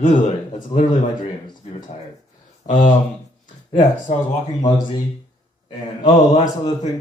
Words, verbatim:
Literally, that's literally my dream, is to be retired. Um, yeah, so I was walking Muggsy, and oh, the last other thing